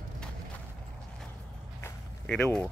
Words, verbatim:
Edu.